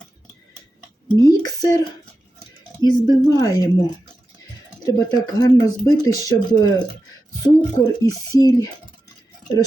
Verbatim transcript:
міксер і збиваємо. Треба так гарно збити, щоб цукор і сіль